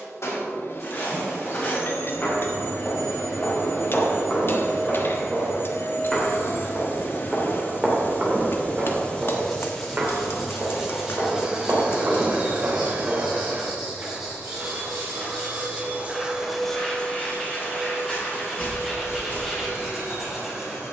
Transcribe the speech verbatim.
(no speech)